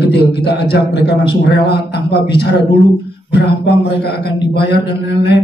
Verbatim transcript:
Ketika kita ajak mereka langsung rela tanpa bicara dulu berapa mereka akan dibayar dan lain-lain.